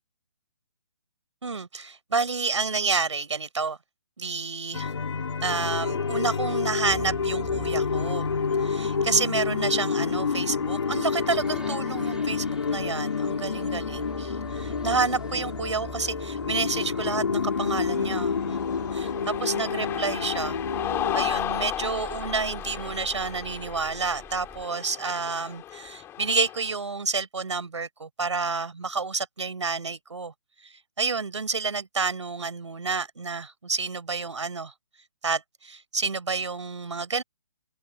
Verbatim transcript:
Hmm, bale ang nangyari ganito, 'di, um, una kong nahanap yung kuya ko. Kasi meron na siyang ano, Facebook. Ang laki talagang tulong yung Facebook na 'yan, ang galing-galing. Nahanap ko yung kuya ko kasi minessage ko lahat ng kapangalan niya. Tapos nag-reply siya. Ayun, medyo una hindi muna siya naniniwala. Tapos, um, binigay ko yung cellphone number ko para makausap niya yung nanay ko. Ayun, dun sila nagtanungan muna na kung sino ba yung ano, tat sino ba yung mga gano'n.